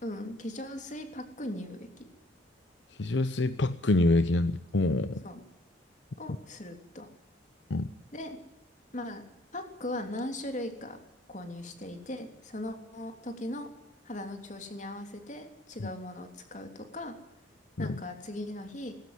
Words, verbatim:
うん、化粧水パック乳液。化粧水パック乳液なんだ。おお。そう。をすると。うん、で、まあ、パックは何種類か購入していて、その時の肌の調子に合わせて違うものを使うとか、なんか次の日